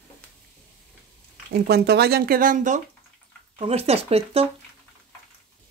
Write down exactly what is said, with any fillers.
en cuanto vayan quedando con este aspecto.